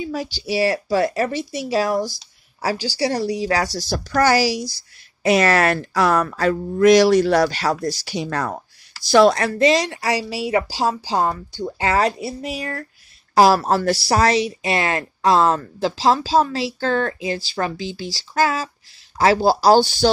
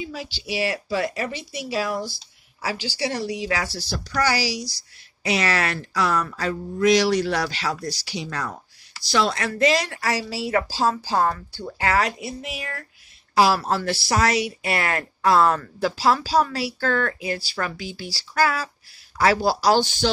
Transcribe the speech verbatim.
pretty much it, but everything else I'm just going to leave as a surprise. And um, I really love how this came out. So, and then I made a pom-pom to add in there um, on the side. And um, the pom-pom maker is from B B's Craft. I will also